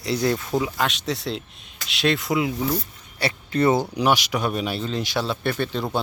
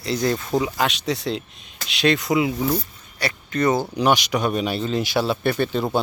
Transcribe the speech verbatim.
এই যে ফুল আসতেছে সেই ফুলগুলো একটুও নষ্ট হবে না, এগুলো ইনশাল্লাহ পেঁপেতে রূপান্তর